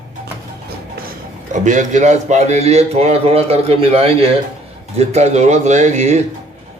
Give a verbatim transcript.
अभी एक गिलास पानी लिए थोड़ा थोड़ा करके मिलाएंगे, जितना जरूरत रहेगी